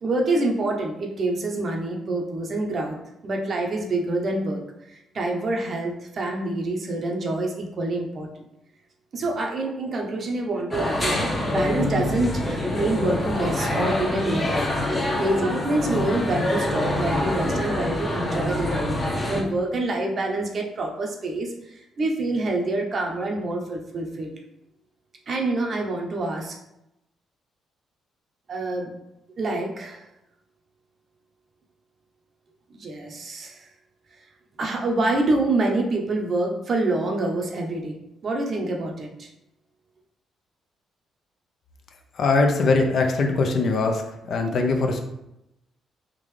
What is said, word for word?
Work is important. It gives us money, purpose, and growth. But life is bigger than work. Time for health, family, research, and joy is equally important. So, uh, in, in conclusion, I want to add that balance doesn't mean working less or even more. Basically, it means knowing when to stop, when to rest, and when to enjoy the life. When work and life balance get proper space, we feel healthier, calmer, and more ful- fulfilled. And you know, I want to ask, uh, like, yes. Uh, why do many people work for long hours every day? What do you think about it? Uh, it's a very excellent question you ask, and thank you for